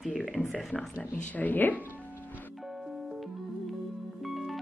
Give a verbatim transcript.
view in Sifnos. Let me show you.